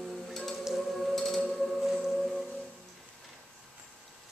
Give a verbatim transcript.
(no speech)